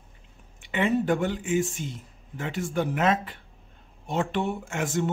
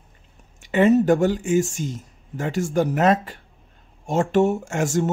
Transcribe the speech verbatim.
N A A C, that is the N A C Auto Azimuth